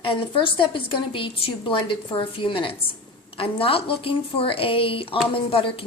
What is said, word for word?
And the first step is going to be to blend it for a few minutes. I'm not looking for a almond butter